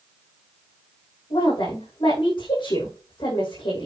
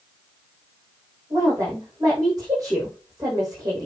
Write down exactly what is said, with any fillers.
"Well, then, let me teach you," said Miss Katy.